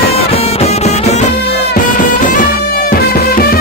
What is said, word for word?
(no speech)